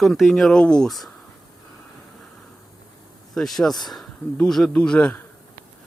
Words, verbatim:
контейнеровоз. Це зараз дуже-дуже